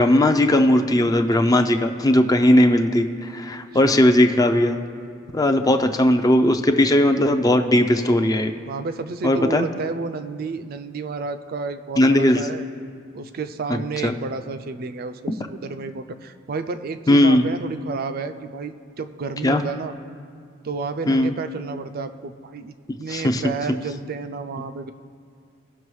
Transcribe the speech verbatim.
ब्रह्मा जी का मूर्ति है उधर, ब्रह्मा जी का, जो कहीं नहीं मिलती। और शिव जी का भी है। अ, बहुत अच्छा मंदिर है वो, उसके पीछे भी मतलब बहुत डीप स्टोरी है एक। वहां पे सबसे सही और तो वो पता लगता है है वो नंदी नंदी महाराज का एक बहुत नंदी बड़ा सा हिल्स। है। उसके सामने अच्छा। एक बड़ा सा शिवलिंग है, उसके स- उधर मेरी फोटो। वहीं पर एक चीज वहां पे ना हम्म। थोड़ी खराब है कि भाई जब गर्मी क्या? होता है ना, तो वहां पे नंगे हम्म। पैर चलना पड़ता है आपको भाई, इतने पैर जलते हैं ना वहां पे।